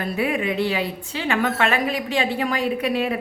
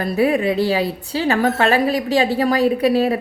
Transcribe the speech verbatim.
வந்து ரெடி ஆயிடுச்சு. நம்ம பழங்கள் இப்படி அதிகமாக இருக்க நேரத்தில்